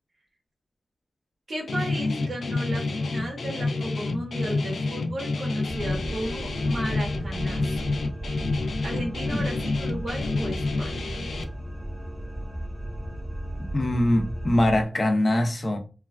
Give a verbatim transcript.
¿Qué país ganó la final de la Copa Mundial de Fútbol conocida como Maracanazo? ¿Argentina, Brasil, Uruguay o España? Mm, Maracanazo.